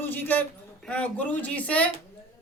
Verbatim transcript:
गुरु जी के गुरु जी से